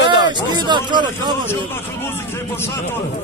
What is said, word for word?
Schida, schida, schida, schida.